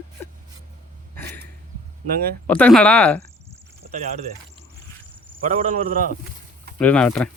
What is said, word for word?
என்னங்க ஒத்தங்கடா ஒத்தாரி ஆடுது பட படன்னு வருதுடா நான் வெட்டுறேன்